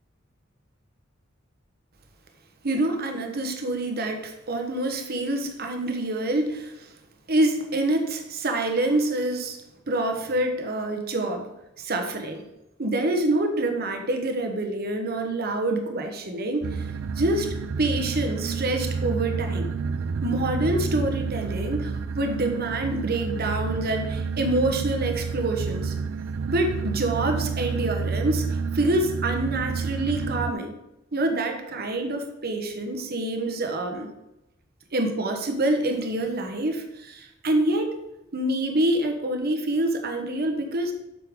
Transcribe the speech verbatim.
You know, another story that almost feels unreal is in its silence is Prophet uh, Job suffering. There is no dramatic rebellion or loud questioning, just patience stretched over time. Modern storytelling would demand breakdowns and emotional explosions, but Job's endurance feels unnaturally calming. You know, that kind of patience seems um, impossible in real life, and yet maybe it only feels unreal because